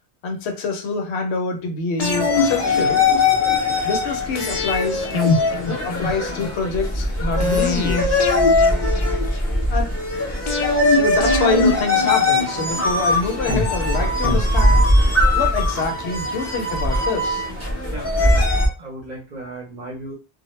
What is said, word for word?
Unsuccessful handover to B A U exception. Business case applies applies to projects, not individuals. And so that's why you know, things happen. So before I move ahead, I would like to understand what exactly you think about this. Yeah, I, I would like to add my view